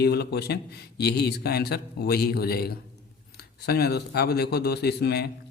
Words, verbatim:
ये वाला क्वेश्चन, यही इसका आंसर वही हो जाएगा। समझ में दोस्त। अब देखो दोस्त, इसमें